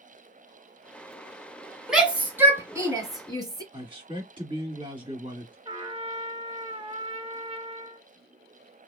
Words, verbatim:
Mister Penis, you see. I expect to be in Glasgow while it